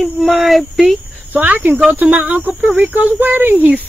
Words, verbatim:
my beak so I can go to my Uncle Perico's wedding, he said.